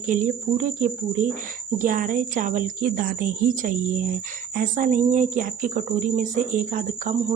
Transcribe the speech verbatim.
के लिए पूरे के पूरे ग्यारह चावल के दाने ही चाहिए हैं। ऐसा नहीं है कि आपकी कटोरी में से एक आध कम हो